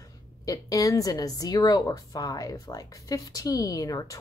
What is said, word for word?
it ends in a zero or five, like fifteen or